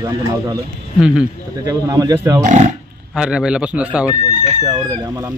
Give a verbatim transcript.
आमचं नाव झालं तर त्याच्यापासून आम्हाला जास्त आवड हरण्या बैलापासून जास्त आवड जास्त आवड झाली आम्हाला.